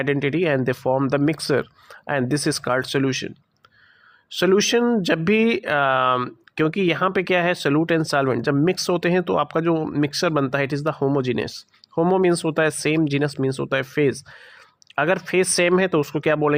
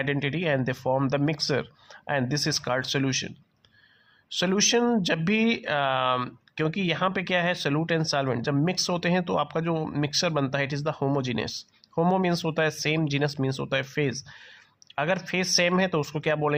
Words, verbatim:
identity and they form the mixer, and this is called solution. Solution जब भी uh, क्योंकि यहाँ पे क्या है, solute and solvent जब मिक्स होते हैं तो आपका जो मिक्सर बनता है, it is the homogeneous. Homo means होता है सेम, जीनस मीन्स होता है फेज. अगर फेज सेम है तो उसको क्या बोलेंगे,